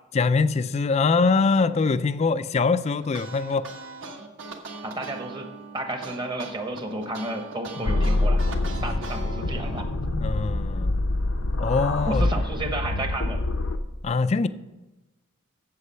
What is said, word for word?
假面骑士啊，都有听过，小的时候都有看过。啊，大家都是大概是那个小的时候都看了，都都有听过了，大致上都是这样的。嗯，哦，我是少数现在还在看的。啊，这样你